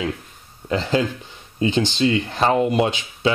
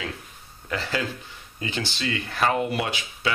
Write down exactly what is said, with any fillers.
and you can see how much better